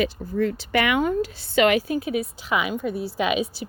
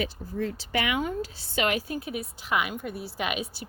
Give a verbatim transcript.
root bound, so I think it is time for these guys to